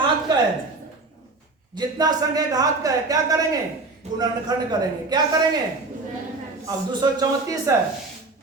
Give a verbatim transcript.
घात का है, जितना संख्या घात का है क्या करेंगे? गुणनखंड करेंगे। क्या करेंगे? अब दो सौ चौंतीस है,